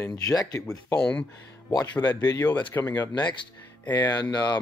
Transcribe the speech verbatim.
Inject it with foam. Watch for that video. That's coming up next. And um,